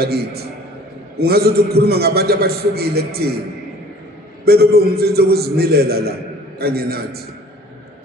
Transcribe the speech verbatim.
Akithi ungazothi ukhuluma ngabantu abahlukile kuthini bebe bengumtsenzo ukuzimilela la kanye nathi